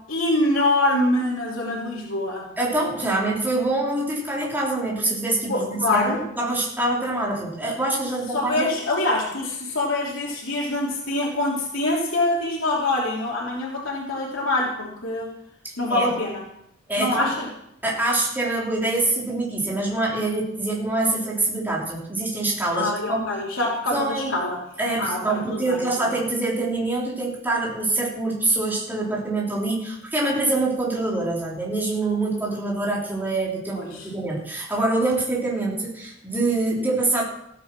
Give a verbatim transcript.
enorme na zona de Lisboa. Então, realmente foi bom eu ter ficado em casa, né? Por certeza que Pô, claro. estava, estava tramada. Eu acho que já souberes, aliás, tu se souberes desses dias de antecedência, com antecedência, diz logo, olhem, amanhã vou estar em teletrabalho, porque não vale é, a pena. É, não acha? Acho que era boa ideia se permitissem, mas não é, eu ia dizer que não é essa flexibilidade. Portanto, existem escalas. Ah, ok, já por causa da escala. É, ah, porque ela está tem que fazer atendimento e tem que estar um certo número de pessoas de cada departamento ali, porque é uma empresa muito controladora, é mesmo muito controladora, aquilo é do teu atendimento. Agora, eu lembro perfeitamente de ter passado